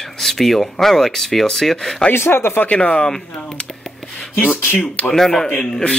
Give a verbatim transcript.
Spheal. I like Spheal. See, I used to have the fucking um. He's cute, but no, no, fucking.